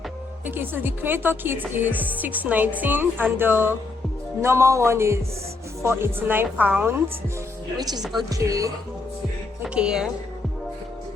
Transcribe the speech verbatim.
Okay, so the creator kit is six nineteen and the normal one is four eighty-nine pounds, which is okay. Okay, yeah.